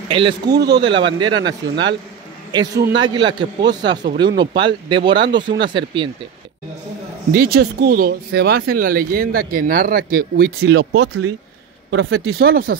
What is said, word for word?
El escudo de la bandera nacional es un águila que posa sobre un nopal devorándose una serpiente. Dicho escudo se basa en la leyenda que narra que Huitzilopochtli profetizó a los